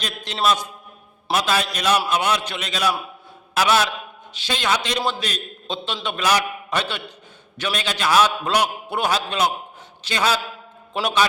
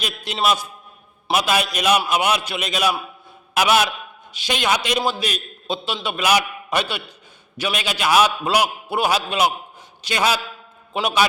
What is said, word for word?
যে তিন মাস মাথায় এলাম, আবার চলে গেলাম, আবার সেই হাতের মধ্যে অত্যন্ত ব্লাড হয়তো জমে গেছে, হাত ব্লক, পুরো হাত ব্লক, সে হাত কোনো কাজ